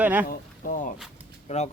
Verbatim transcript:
ด้วยนะก็เรา